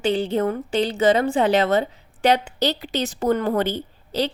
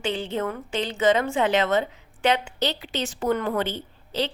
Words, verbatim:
तेल घेऊन तेल गरम झाल्यावर त्यात एक टीस्पून मोहरी, एक